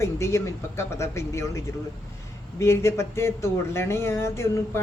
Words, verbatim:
ਪੈਂਦੇ ਹੀ ਆ, ਮੈਨੂੰ ਪੱਕਾ ਪਤਾ ਪੈਂਦੇ ਹੋਣਗੇ ਜ਼ਰੂਰ। ਬੇਰੀ ਦੇ ਪੱਤੇ ਤੋੜ ਲੈਣੇ ਆ ਤੇ ਉਹਨੂੰ